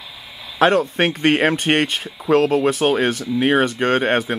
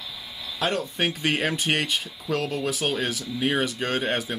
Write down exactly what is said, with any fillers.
I don't think the M T H Quilba whistle is near as good as the